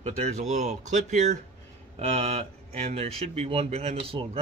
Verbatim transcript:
but there's a little clip here, uh, and there should be one behind this little ground